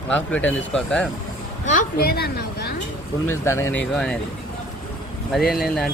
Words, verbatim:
half plate అని తీసుకోక half లేదన్నావుగా full meals దండగా నీకు అనేది అదేం లేదు